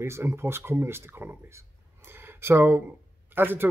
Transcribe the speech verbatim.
and post-communist economies. So as it turns